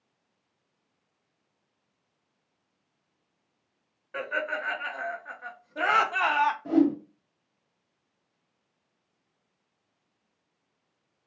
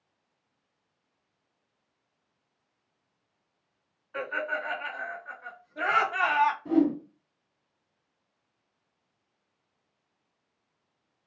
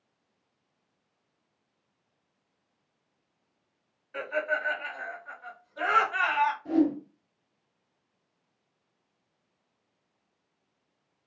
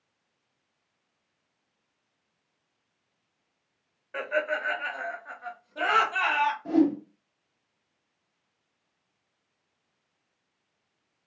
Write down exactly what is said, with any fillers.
(no speech)